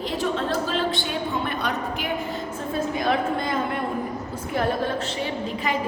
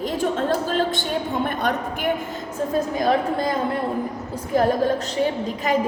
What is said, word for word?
ये जो अलग अलग शेप हमें अर्थ के सरफेस में अर्थ में हमें उसके अलग अलग शेप दिखाई